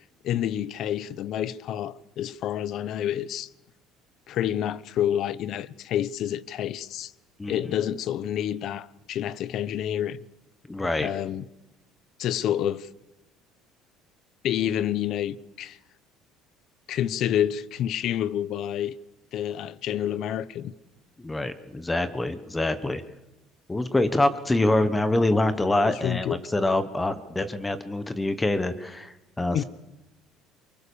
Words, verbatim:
in the U K, for the most part, as far as I know, it's pretty natural. Like, you know, it tastes as it tastes. Mm. It doesn't sort of need that genetic engineering, right? Um, to sort of be even, you know, considered consumable by the uh, general American. Right. Exactly. Exactly. It was great talking to you, Harvey, man. I really learned a lot, and like I said, I'll, I'll definitely have to move to the U K to uh,